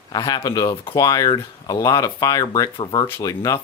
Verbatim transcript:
I happen to have acquired a lot of fire brick for virtually nothing.